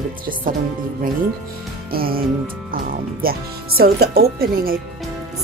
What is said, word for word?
It just suddenly rained, and um, yeah. So the opening, I